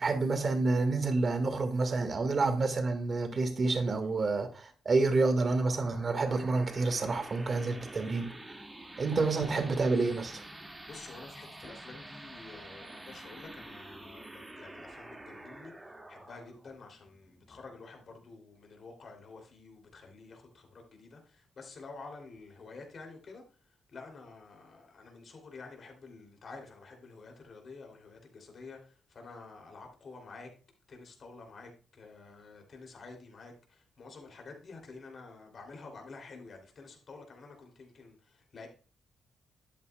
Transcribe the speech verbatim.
احب مثلا ننزل نخرج مثلا او نلعب مثلا بلاي ستيشن او اي رياضه. لو انا مثلا انا بحب اتمرن كتير الصراحه، فممكن انزل التمرين. انت مثلا تحب تعمل ايه مثلا؟ بص، هو انا في حته الافلام دي آه، ما اقدرش اقول لك. انا يعني الافلام الجنائيه بحبها جدا، عشان بتخرج الواحد برضو من الواقع اللي هو فيه، وبتخليه ياخد خبرات جديده. بس لو على الهوايات يعني وكده، لا انا انا من صغري يعني بحب ال... انت عارف انا بحب الهوايات الرياضيه او الهوايات الجسديه. فانا العاب قوه معاك، تنس طاوله معاك، آه، تنس عادي معاك. معظم الحاجات دي هتلاقيني انا بعملها وبعملها حلو. يعني في تنس الطاوله كمان انا كنت يمكن